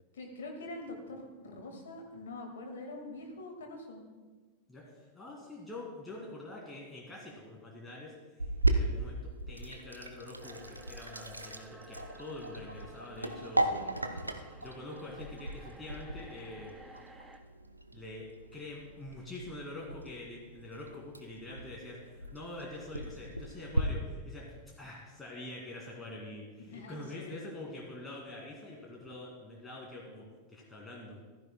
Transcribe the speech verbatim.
Creo que era el doctor Rosa, no me acuerdo, era un viejo canoso. ¿Ya? No, sí, yo, yo recordaba que en casi todos los matinales en algún momento tenía que hablar del horóscopo porque era una cosa que a todo el mundo le interesaba. De hecho, yo conozco a gente que efectivamente eh, le cree muchísimo del horóscopo que, del horóscopo que literalmente decían, no, yo soy, no sé, yo soy Acuario. Y decían, ah, sabía que eras Acuario. Y, y cuando me dicen eso, como que por un lado me da risa y por el otro lado, del lado quedo como, ¿de qué está hablando?